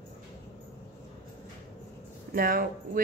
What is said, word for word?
Now, with